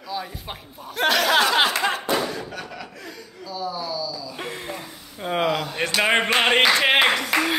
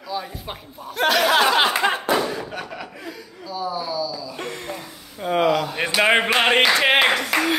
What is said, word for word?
Oh, you fucking bastard. oh. oh. There's no bloody text.